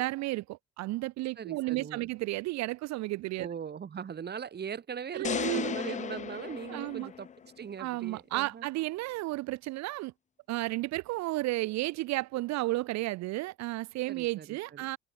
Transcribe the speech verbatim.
எல்லாருமே இருக்கோம். அந்த சரி, பிள்ளைக்கும் ஒண்ணுமே சரிங்க. சமைக்க தெரியாது. எனக்கும் சமைக்க ஓ! தெரியாது. அதனால ஏற்கனவே ரிலேஷன் அந்த மாரி இருந்ததுனால, நீங்களும் ஆமா, கொஞ்சம் தப்பிச்சுட்டீங்க ஆமா. அப்படியே. அ ஆஹ. அது என்ன ஒரு பிரச்சனைன்னா, அ ரெண்டு பேருக்கும் ஒரு ஏஜ் கேப் வந்து அவ்வளோ கிடையாது. அ சேம் சரி, ஏஜ். சரி, அ சரி.